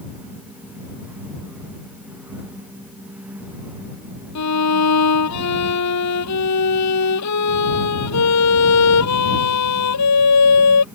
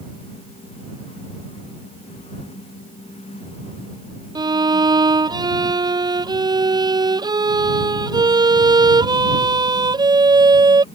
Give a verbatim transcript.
(no speech)